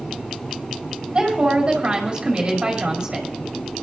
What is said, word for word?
Therefore, the crime was committed by John Smith.